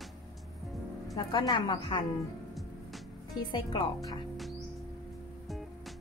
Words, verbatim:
แล้วก็นำมาพันที่ไส้กรอกค่ะ